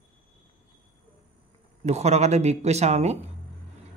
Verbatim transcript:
দুশ টকাতে বিক্ৰী কৰি চাওঁ আমি